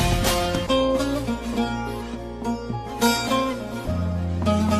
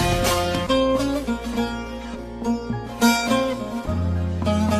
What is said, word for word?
(no speech)